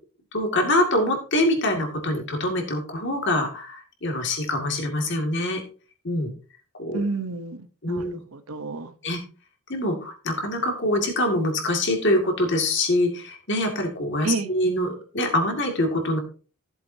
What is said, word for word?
どうかなと思ってみたいなことに留めておく方がよろしいかもしれませんよね。うん。うーこん、う、うん。なるほど。ね。でも、なかなかこうお時間も難しいということですし、ね、やっぱりこうお休ええ。みのね、合わないということな